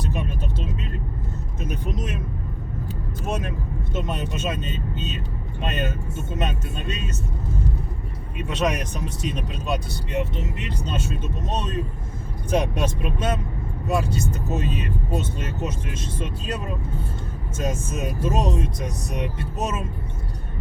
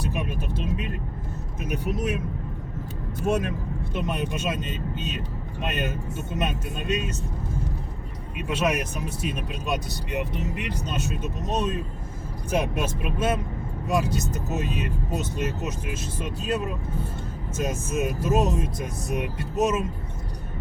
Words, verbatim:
цікавлять автомобілі, телефонуємо, дзвонимо, хто має бажання і має документи на виїзд і бажає самостійно придбати собі автомобіль з нашою допомогою, це без проблем. Вартість такої послуги коштує шістсот євро, це з дорогою, це з підбором.